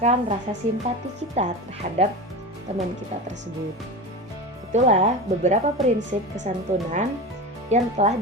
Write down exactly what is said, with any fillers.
meningkatkan rasa simpati kita terhadap teman kita tersebut. Itulah beberapa prinsip kesantunan yang telah